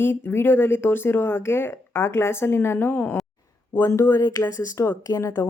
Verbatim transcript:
ಈ ವಿಡಿಯೋದಲ್ಲಿ ತೋರಿಸಿರೋ ಹಾಗೆ ಆ ಗ್ಲಾಸಲ್ಲಿ ನಾನು ಒಂದೂವರೆ ಗ್ಲಾಸಷ್ಟು ಅಕ್ಕಿಯನ್ನು ತಗೊಂಡು